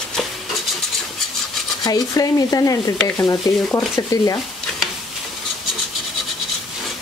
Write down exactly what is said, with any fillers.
High ഫ്ലെയിമിൽ തന്നെ ഇട്ടിട്ടേക്കണം, തീ കുറച്ചിട്ടില്ല.